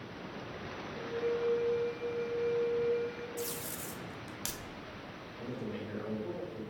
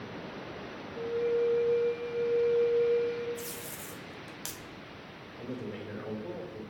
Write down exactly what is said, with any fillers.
Ano ito, may naraw po.